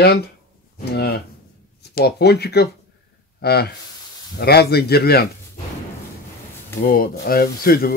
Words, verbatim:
Вариант э, с плафончиков э, разных гирлянд. Вот. А все это